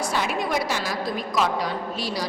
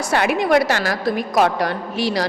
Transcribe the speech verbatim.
साडी निवडताना तुम्ही cotton, linen